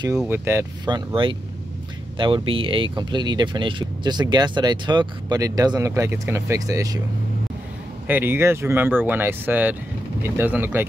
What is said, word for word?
issue with that front right, that would be a completely different issue. Just a guess that I took, but it doesn't look like it's gonna fix the issue. Hey, do you guys remember when I said it doesn't look like